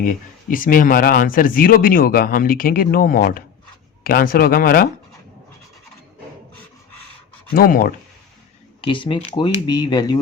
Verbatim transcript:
इसमें हमारा answer zero भी नहीं होगा, हम लिखेंगे नो मॉड। क्या आंसर होगा हमारा? नो मॉड, कि इसमें कोई भी वैल्यू